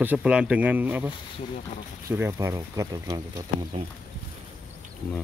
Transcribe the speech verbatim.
bersebelahan dengan apa? Surya Barokat. Surya Barokat teman-teman. Nah.